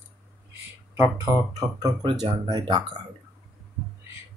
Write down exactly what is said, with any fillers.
ঠক ঠক ঠক ঠক করে জানলায় ডাকা হলো।